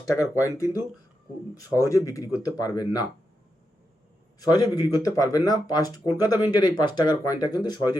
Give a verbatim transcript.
টাকার কয়েন কিন্তু সহজে বিক্রি করতে পারবেন না, সহজে বিক্রি করতে পারবেন না। পাঁচ কলকাতা মিন্টের এই পাঁচ টাকার কয়েনটা কিন্তু সহজে